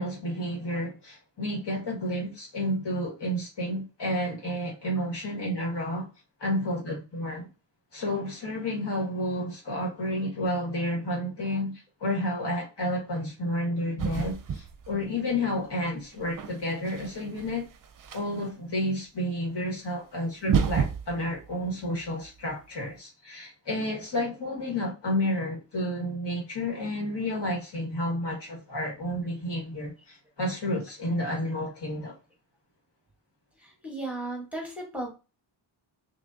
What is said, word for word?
behavior, we get a glimpse into instinct and uh, emotion in a raw, unfiltered form. So, observing how wolves cooperate while they're hunting, or how e- elephants mourn their dead, or even how ants work together as a unit, all of these behaviors help us reflect on our own social structures. It's like holding up a mirror to nature and realizing how much of our own behavior has roots in the animal kingdom. Yeah, that's a per-